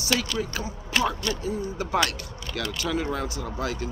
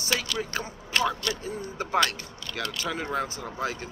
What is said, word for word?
sacred compartment in the bike. You gotta turn it around to the bike and